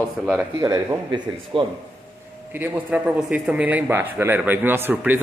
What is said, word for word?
O celular aqui, galera, vamos ver se eles comem. Queria mostrar pra vocês também lá embaixo, galera. Vai vir uma surpresa